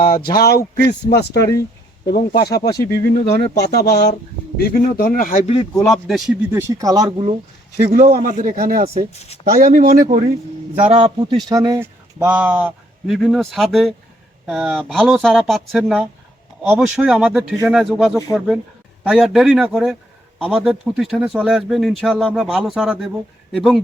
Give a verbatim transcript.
ঝাউ ক্রিসমাস্টারি এবং পাশাপাশি বিভিন্ন ধরনের পাতাবাহার, বিভিন্ন ধরনের হাইব্রিড গোলাপ, দেশি বিদেশি কালারগুলো, সেগুলোও আমাদের এখানে আছে। তাই আমি মনে করি যারা প্রতিষ্ঠানে বা বিভিন্ন ছাদে ভালো চারা পাচ্ছেন না, অবশ্যই আমাদের ঠিকানায় যোগাযোগ করবেন। তাই আর দেরি না করে আমাদের প্রতিষ্ঠানে চলে আসবেন, ইনশাআল্লাহ আমরা ভালো চারা দেব এবং